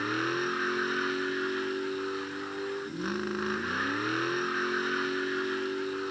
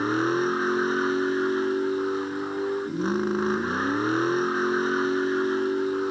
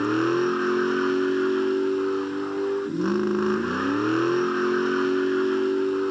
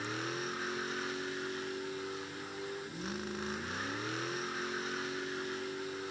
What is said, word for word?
(no speech)